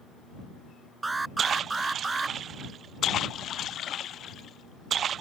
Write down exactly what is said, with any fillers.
(no speech)